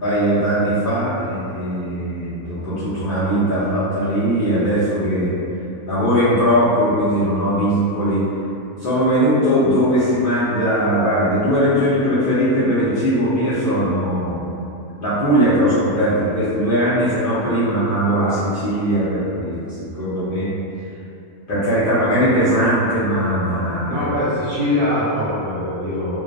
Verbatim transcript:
Hai anni fa e dopo tutta una vita fatta lì, adesso che lavoro in proprio, quindi non ho vincoli, sono venuto dove si mangia. Guarda, le due regioni preferite per il cibo mie sono la Puglia, che ho scoperto in questi due anni, se no prima amavo la Sicilia perché secondo me, per carità, magari pesante, ma, No, ma beh, Sicilia top, io